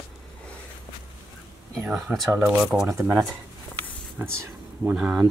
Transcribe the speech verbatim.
Yeah, that's how low we're going at the minute. That's one hand.